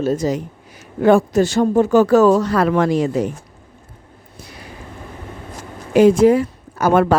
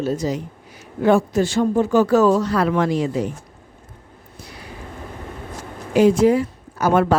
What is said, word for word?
চলে যায়, রক্তের সম্পর্ককেও হার মানিয়ে দেয়। এই যে আমার